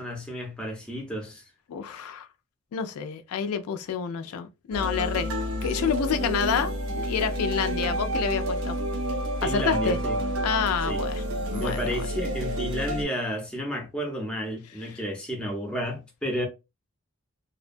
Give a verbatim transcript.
así medios parecidos. Uf, no sé, ahí le puse uno yo. No, le erré. Que yo le puse Canadá y era Finlandia. ¿Vos qué le habías puesto? ¿Acertaste? Sí. Ah, sí. bueno. Me bueno, parecía bueno. que en Finlandia, si no me acuerdo mal, no quiero decir una burrada, pero